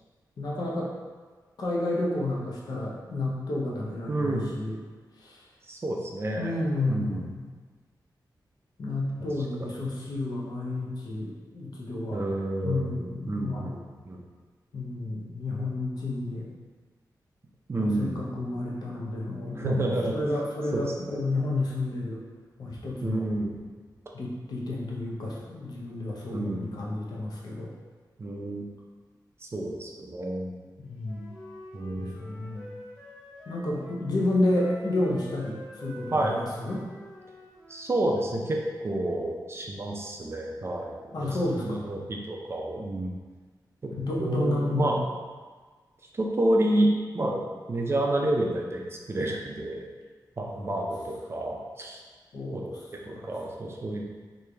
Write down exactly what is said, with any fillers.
なかなか海外旅行なんかしたら納豆が食べられないうん。し、そうですうね。うん。ん、納確豆に味か噌汁は毎日一度に。うは、うーん。ん、うん。まあ、うん。うん、日本人で、まあ、せっうん。かく生まれたので、もう、それが、それがそうですね。こう日本に住んでる、まあ、一つのうん。利、利点というか、そ自分ではそういうふうにうん。感じてますけど、うん。そうですよね。うん、うん。ですよね。なんか自分で料理したりすることありはい。ます？そうですね。結構しますね。はい。あ、そうですか。休みの日とかを。うん。ど、どんなもの？まあ、一通り、まあ、メジャーな料理は大体作れるんで、ハンバーグとか、コロッおー、素ケとか、晴らしい。そう、そういう